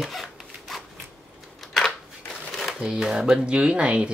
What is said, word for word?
Thì bên dưới này thì